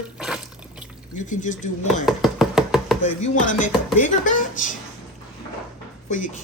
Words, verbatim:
you can just do one. But if you want to make a bigger batch for your